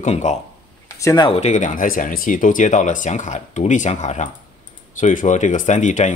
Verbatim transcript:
更高。现在我这个两台显示器都接到了显卡独立显卡上，所以说这个 三 D 占用